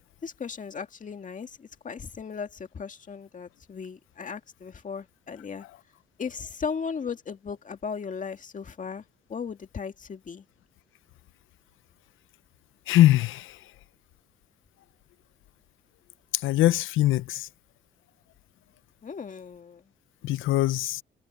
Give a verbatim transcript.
This question is actually nice. It's quite similar to a question that we I asked before earlier. If someone wrote a book about your life so far, what would the title be? I guess Phoenix, Hmm. because